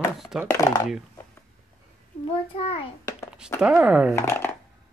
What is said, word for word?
I'll start with you. What time? Start.